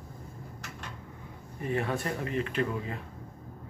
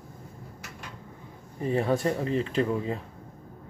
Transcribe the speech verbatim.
ये यहाँ से अभी एक्टिव हो गया।